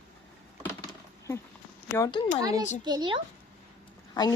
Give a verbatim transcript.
Gördün mü anneciğim? Hangisi geliyor? Hangi